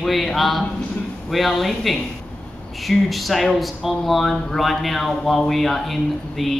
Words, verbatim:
We are, we are leaving. Huge sales online right now while we are in the